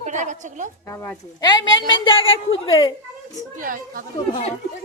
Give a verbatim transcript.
এই main main জায়গায় খুঁজবে।